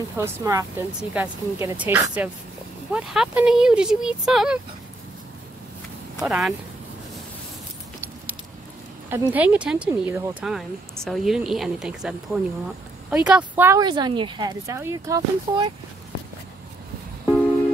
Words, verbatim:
Post more often so you guys can get a taste of what happened to you. Did you eat something? Hold on. I've been paying attention to you the whole time, so you didn't eat anything because I've been pulling you along. Oh, you got flowers on your head. Is that what you're coughing for?